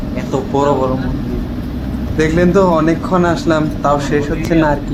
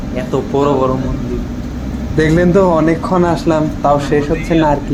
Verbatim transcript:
এত বড় বড় মন্দির দেখলেন তো, অনেকক্ষণ আসলাম তাও শেষ হচ্ছে না আর কি।